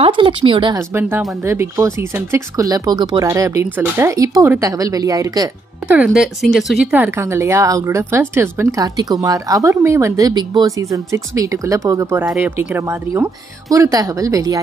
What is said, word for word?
ராஜலட்சுமியோட husband தான் வந்து big Boss season சிக்ஸ்க்குள்ள போக போறாரு அப்படின்னு சொல்லிட்டு இப்போ ஒரு தகவல் வெளியாயிருக்கு. தொடர்ந்து சிங்கர் சுஜித்ரா இருக்காங்க இல்லையா, அவங்களோட ஃபர்ஸ்ட் ஹஸ்பண்ட் கார்த்திக் குமார் அவருமே வந்து பிக் பாஸ் சீசன் சிக்ஸ் வீட்டுக்குள்ள போக போறாரு அப்படிங்கிற மாதிரியும் ஒரு தகவல் வெளியாயிருக்கு.